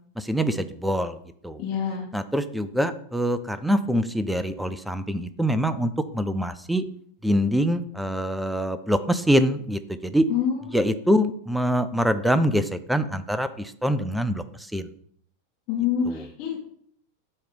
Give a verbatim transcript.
mesinnya bisa jebol gitu. Iya. Nah terus juga, eee, karena fungsi dari oli samping itu memang untuk melumasi dinding, eee, blok mesin gitu. Jadi Oh. dia itu me meredam gesekan antara piston dengan blok mesin, Oh, gitu. i